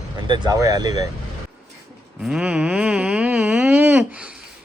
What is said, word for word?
म्हणजे जावई आले काय.